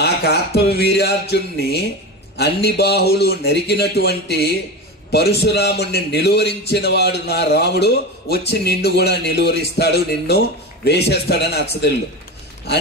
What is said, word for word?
ఆ కార్తవ వీర్యార్జున్ని అన్ని బాహువులు నరికినటువంటి పరశురాముడిని నిలువరించిన వాడు నా రాముడు వచ్చి నిన్ను కూడా నిలువరిస్తాడు, నిన్ను వేసేస్తాడని అచ్చదిల్లు.